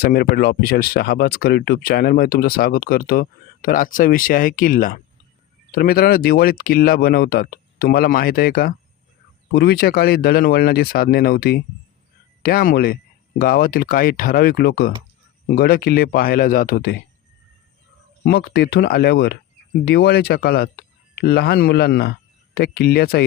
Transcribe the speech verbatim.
Sameer Patil official Shahabajkar YouTube चॅनलमध्ये तुमचं स्वागत करतो। तर आजचा विषय आहे किल्ला। तर मित्रांनो, दिवाळीत किल्ला बनवतात तुम्हाला माहीत आहे का? पूर्वीच्या काळी दळणवळणाची साधने नव्हती, त्यामुळे गावातील काही ठराविक लोक गड किल्ले पाहायला जात होते। मग तेथून आल्यावर दिवाळीच्या काळात लहान मुलांना त्या किल्ल्याचा